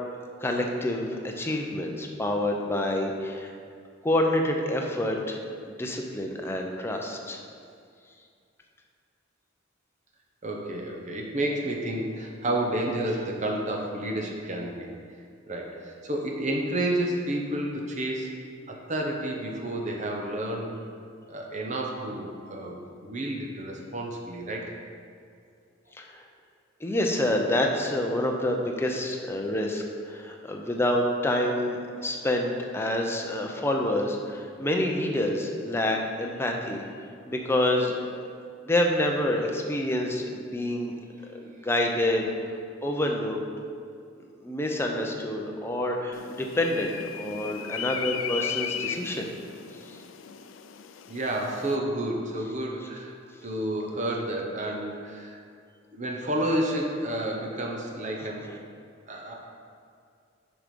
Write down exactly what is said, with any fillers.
collective achievements powered by coordinated effort, discipline, and trust. Okay, okay. It makes me think how dangerous the cult of leadership can be, right? So it encourages people to chase authority before they have learned uh, enough to uh, wield it responsibly, right? Yes, uh, that's uh, one of the biggest uh, risk. Uh, without time spent as uh, followers, many leaders lack empathy because they have never experienced being uh, guided, overlooked, misunderstood, or dependent on another person's decision. Yeah, so good, so good to heard that. And when followership uh, becomes like an uh,